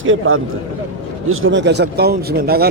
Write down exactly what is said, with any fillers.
के प्रांत जिसको मैं कह सकता हूँ इसमें नागा